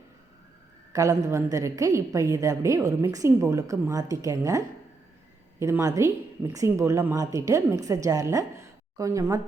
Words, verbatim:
கலந்து வந்திருக்கு. இப்போ இதை அப்படியே ஒரு மிக்சிங் பவுலுக்கு மாற்றிக்கங்க. இது மாதிரி மிக்சிங் பவுலில் மாற்றிட்டு மிக்சர் ஜாரில் கொஞ்சமாக